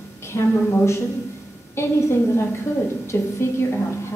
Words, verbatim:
camera motion, anything that I could to figure out how